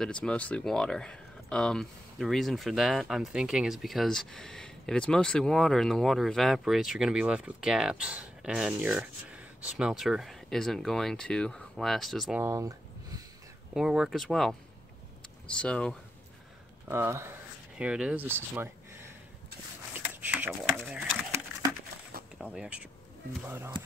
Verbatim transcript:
that it's mostly water. Um, the reason for that, I'm thinking, is because if it's mostly water and the water evaporates, you're going to be left with gaps, and your smelter isn't going to last as long or work as well. So, uh, here it is. This is my, get the shovel out of there, get all the extra mud off